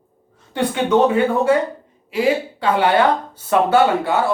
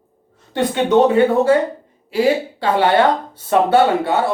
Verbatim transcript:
तो इसके दो भेद हो गए, एक कहलाया शब्दालंकार